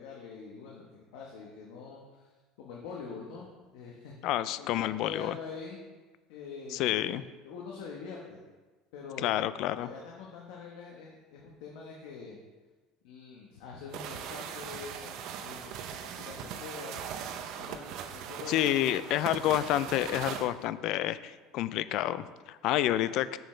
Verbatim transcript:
y bueno, que pase y que no, como el voleibol, ¿no? Eh, Ah, es como el puede voleibol. haber ahí, Sí, eh, uno se divierte, claro, pero claro. allá con tantas reglas es, es un tema de que l- hacer un desastre, eh, de repente a- hacer alguna tontería Sí, es algo y bastante, es algo bastante complicado. Ah, y ahorita que